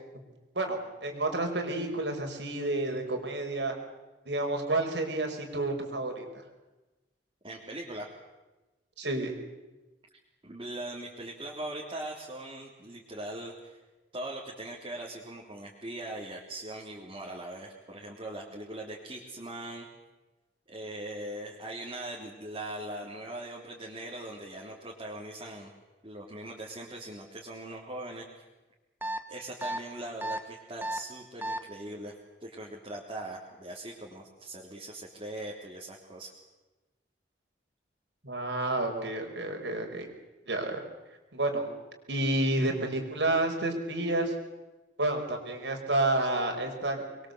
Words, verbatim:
Bueno, en otras películas así de, de comedia, digamos, ¿cuál sería así tu, tu favorita? En película. Sí, La- mis películas favoritas son literal todo lo que tenga que ver así como con espía y acción y humor a la vez. Por ejemplo, las películas de Kingsman. Eh, hay una, de- la, la nueva de Hombres de Negro, donde ya no protagonizan los mismos de siempre, sino que son unos jóvenes. Esa también, la verdad que está súper increíble. De que que trata de así como servicio secreto y esas cosas. ah, ok, ok, ok, ok, ya veo. Bueno, y de películas de espías, bueno, también está esta